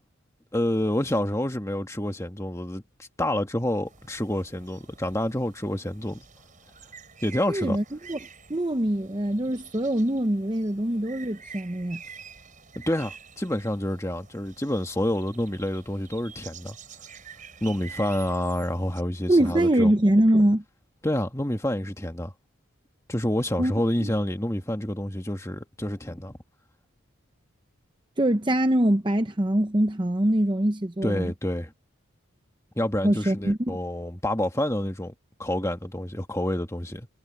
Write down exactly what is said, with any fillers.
呃，我小时候是没有吃过咸粽子，大了之后吃过咸粽子，长大之后吃过咸粽子，也挺好吃的。那你们是糯糯米类，就是所有糯米类的东西都是甜的呀？对啊，基本上就是这样，就是基本所有的糯米类的东西都是甜的，糯米饭啊，然后还有一些其糯米饭他的这种。也是甜的吗？对啊，糯米饭也是甜的，就是我小时候的哦，印象里，糯米饭这个东西就是就是甜的。就是加那种白糖、红糖那种一起做的，对对，要不然好就是那咸。种八宝饭的那种口感的东西，口味的东西。